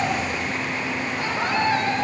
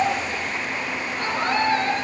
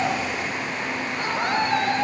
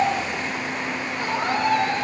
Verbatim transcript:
(no speech)